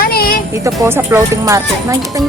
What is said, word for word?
Honey, dito po sa floating market. Nakikita niyo